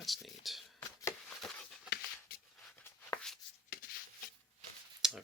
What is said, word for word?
That's neat.